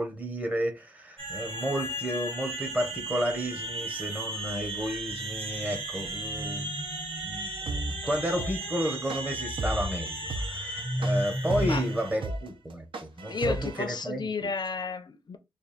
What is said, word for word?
vuol dire, eh, molti, molti particolarismi se non egoismi, ecco. Quando ero piccolo secondo me si stava meglio. Eh, poi va bene tutto, ecco. Non Io so ti posso dire,